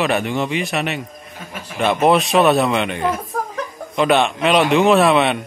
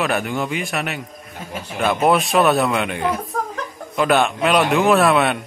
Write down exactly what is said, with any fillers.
Kau ndak ndonga pisan, Neng. Ndak poso ta sampean iki. Kau ndak melok ndonga sampean.